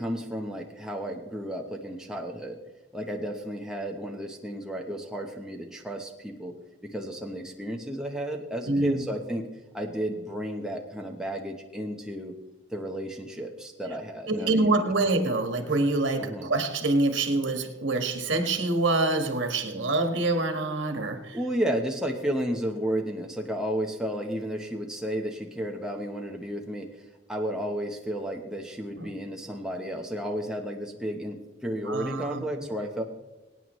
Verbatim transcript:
comes from like how I grew up, like in childhood. Like I definitely had one of those things where I, it was hard for me to trust people because of some of the experiences I had as a kid. So I think I did bring that kind of baggage into the relationships that I had. You In know what I in mean? what way though? Like, were you, like, Mhm. questioning if she was where she said she was, or if she loved you or not, or Well, yeah, just like feelings of worthiness. Like I always felt like even though she would say that she cared about me and wanted to be with me, I would always feel like that she would be into somebody else. Like I always had like this big inferiority Oh. complex where I felt